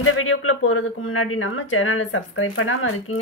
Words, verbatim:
இந்த வீடியோக்குள்ள போறதுக்கு முன்னாடி நம்ம சேனலை சப்ஸ்கிரைப் பண்ணாம இருக்கீங்க